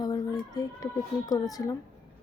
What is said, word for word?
বাবার বাড়িতে একটু পিকনিক করেছিলাম।